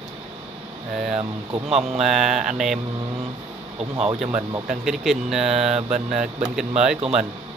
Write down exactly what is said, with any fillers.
Cũng mong anh em ủng hộ cho mình một đăng ký kênh bên bên kênh mới của mình.